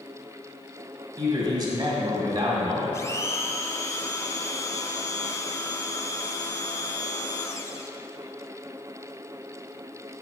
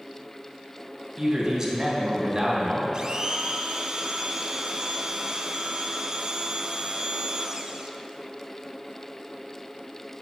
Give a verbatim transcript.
Either disconnect or without mode.